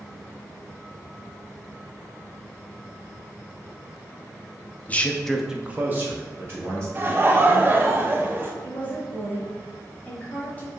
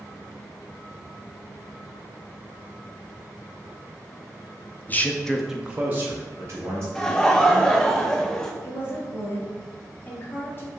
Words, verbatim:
The ship drifted closer, but to one of the... It wasn't wood and carved